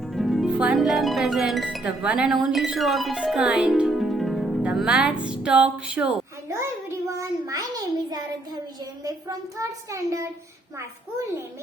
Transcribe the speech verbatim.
Funland presents the one and only show of its kind, the Maths Talk Show. Hello everyone, my name is Aradhya Vijayendra from third standard. My school name is